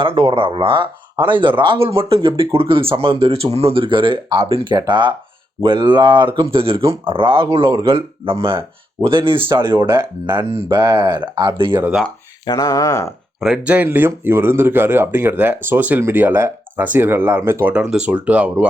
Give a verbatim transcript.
மிரண்டு ஓடுறாருன்னா, ஆனால் இந்த ராகுல் மட்டும் எப்படி கொடுக்குறதுக்கு சம்மதம் தெரிவித்து முன் வந்திருக்காரு அப்படின்னு கேட்டால் உங்கள் எல்லாருக்கும் தெரிஞ்சிருக்கும். ராகுல் அவர்கள் நம்ம உதயநிதி ஸ்டாலினோட நண்பர் அப்படிங்கிறது தான். ஏன்னா ரெட் ஜெயின்லேயும் இவர் இருந்திருக்காரு அப்படிங்கிறத சோசியல் மீடியாவில் ரசிகர்கள் எல்லாருமே தொடர்ந்து சொல்லிட்டு தான் வருவாங்க.